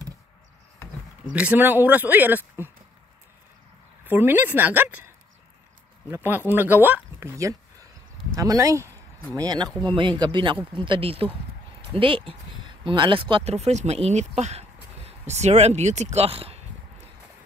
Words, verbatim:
Bilis naman ang oras. Uy, alas four minutes na agad. Wala pa akong nagawa. Yan. Tama na eh. Mamaya na ako, mamayang gabi na ako pumunta dito. Hindi. Mga alas four friends, mainit pa. Zero and beauty ko.